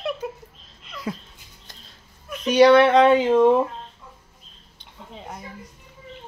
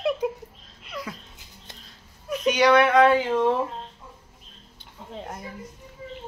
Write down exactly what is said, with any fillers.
Sia, where are you? Okay, I am.